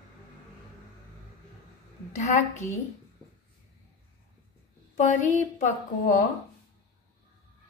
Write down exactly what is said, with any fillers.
ढाकी परिपक्व